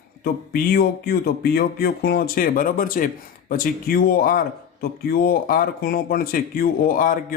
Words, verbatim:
તો પીઓક્યુ તો પીઓક્યુ ખૂણો છે, બરાબર છે। પછી ક્યુઓઆર તો ક્યુઓઆર ખૂણો પણ છે, ક્યુઓઆર